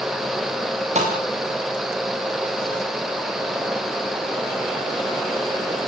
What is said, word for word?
(no speech)